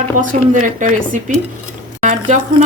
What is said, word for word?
পছন্দের একটা রেসিপি। আর যখন